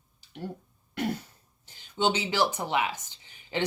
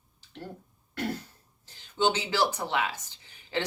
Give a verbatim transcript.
will be built to last. It